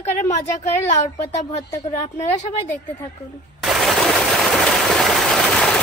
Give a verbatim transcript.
করে মজা করে লাউর পাতা ভর্তা করে আপনারা সবাই দেখতে থাকুন।